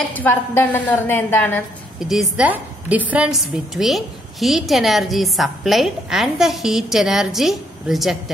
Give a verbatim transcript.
Net work done എന്ന് പറഞ്ഞാൽ എന്താണ്? It is the difference between heat energy supplied and the heat energy rejected.